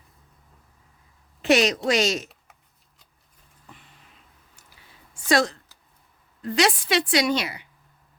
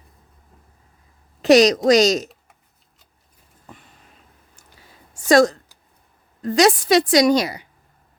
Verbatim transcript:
Okay, wait. So this fits in here.